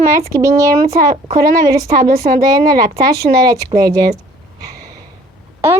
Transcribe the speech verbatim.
Mart iki bin yirmi ta- koronavirüs tablosuna dayanaraktan şunları açıklayacağız. Ön